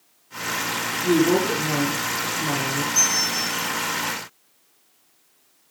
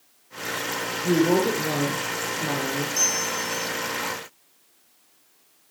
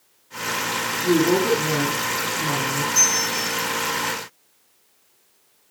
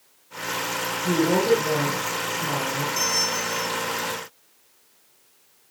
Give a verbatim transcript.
You woke at once, smiling.